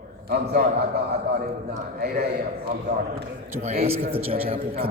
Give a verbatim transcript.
I'm sorry, I thought, I thought it was not. eight a.m. I'm sorry. Do I ask if the judge apple can